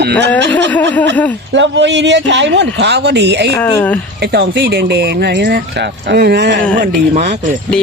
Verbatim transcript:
เราโบยเนี่ยใช้ม้วนขาวก็ดีไอ้ไอ้ตองสีแดงๆอะไรนี่นะครับม้วนดีมากเลย